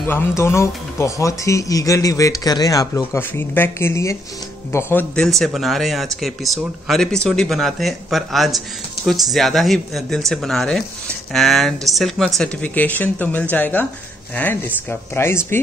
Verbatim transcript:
हम दोनों बहुत ही ईगरली वेट कर रहे हैं आप लोगों का फीडबैक के लिए, बहुत दिल से बना रहे हैं आज का एपिसोड। हर एपिसोड ही बनाते हैं पर आज कुछ ज़्यादा ही दिल से बना रहे हैं। एंड सिल्क मार्क सर्टिफिकेशन तो मिल जाएगा एंड इसका प्राइस भी